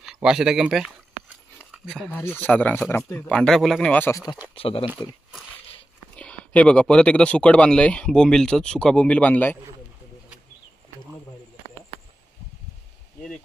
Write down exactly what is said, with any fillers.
वास येते केंपे साधारण साधारण पांढऱ्या फुलाकने वास असतात साधारण तरी। हे बघा परत एकदा सुकट बांधलंय, बोंबिलचं सुका बोंबिल बांधलाय।